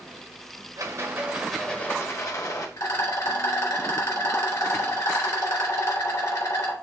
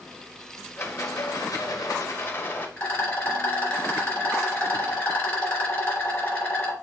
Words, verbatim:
(no speech)